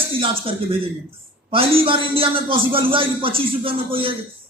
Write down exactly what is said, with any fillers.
इलाज करके भेजेंगे। पहली बार इंडिया में पॉसिबल हुआ है कि पच्चीस रुपये में कोई एक